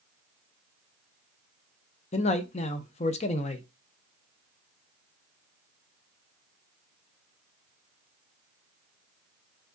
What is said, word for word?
Good night now, for it's getting late.